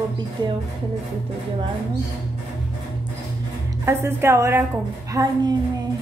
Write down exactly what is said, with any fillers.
Video que les estoy llevando. Así es que ahora acompáñenme